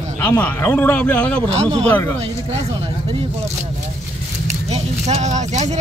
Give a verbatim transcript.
ஆமா ரவுண்ட் ரவுண்டா அப்படியே அழகா போடுறாங்க சூப்பரா இருக்கு இது கிராஸ் ஆனா பெரிய கோலா பண்ணால